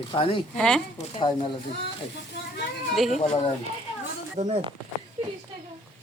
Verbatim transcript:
পানি হ্যাঁ কোথায় মেলা দেখি বলা যায় না